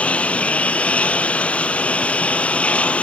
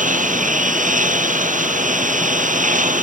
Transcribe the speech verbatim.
(no speech)